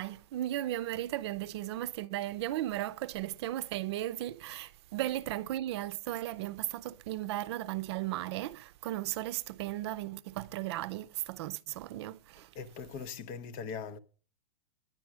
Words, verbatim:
Io e mio marito abbiamo deciso, ma sì, dai, andiamo in Marocco, ce ne stiamo sei mesi, belli tranquilli al sole. Abbiamo passato l'inverno davanti al mare con un sole stupendo a ventiquattro gradi, è stato un sogno. E poi con lo stipendio italiano.